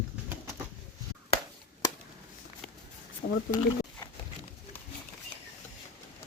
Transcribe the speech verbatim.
আমরা তুললে